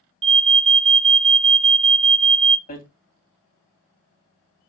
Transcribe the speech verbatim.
(no speech)